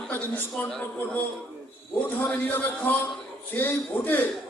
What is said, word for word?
নিষ্কণ্টক করবো। ভোট হবে নিরপেক্ষ, সেই ভোটে